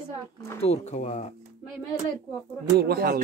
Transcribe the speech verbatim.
دورك waa دور waxa